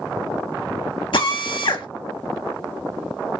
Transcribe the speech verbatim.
(no speech)